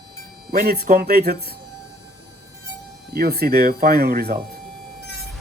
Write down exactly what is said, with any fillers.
When it's completed, you'll see the final result.